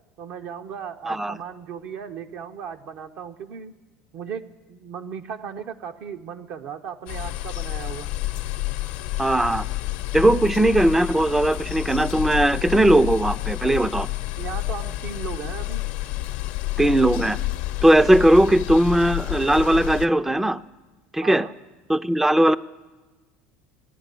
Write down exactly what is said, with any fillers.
तो मैं जाऊंगा, आज हाँ। सामान जो भी है लेके आऊंगा, आज बनाता हूँ, क्योंकि मुझे मन मीठा खाने का काफी मन कर रहा था, अपने हाथ का बनाया हुआ। हाँ हाँ। देखो कुछ नहीं करना है, बहुत ज्यादा कुछ नहीं करना। तुम अ, कितने लोग हो वहाँ पे पहले ये बताओ। यहाँ तो हम तीन लोग हैं अभी। तीन लोग हैं। तो ऐसा करो कि तुम अ, लाल वाला गाजर होता है ना, ठीक है, हाँ। तो तुम लाल वाला